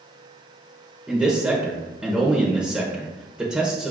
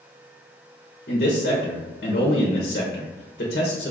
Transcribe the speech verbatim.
In this sector, and only in this sector, the tests of